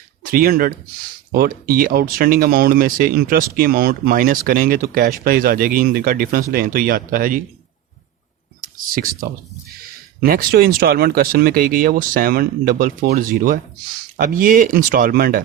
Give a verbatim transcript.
Three hundred, और ये outstanding amount में से इंटरेस्ट की अमाउंट माइनस करेंगे तो कैश प्राइस आ जाएगी। इनका डिफरेंस लें तो ये आता है जी सिक्स थाउजेंड। नेक्स्ट जो इंस्टॉलमेंट क्वेश्चन में कही गई है वो सेवन डबल फोर ज़ीरो है। अब ये इंस्टॉलमेंट है,